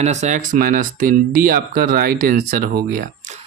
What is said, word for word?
Minus x minus तीन, D आपका right answer हो गया।